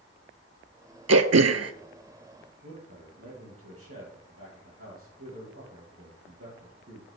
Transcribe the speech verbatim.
Woodcutter led him to a shed back of the house where there was water to conduct it through